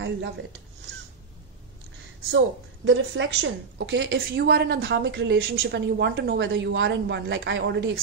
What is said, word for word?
I love it. So the reflection, okay, if you are in a dharmic relationship and you want to know whether you are in one, like I already explained,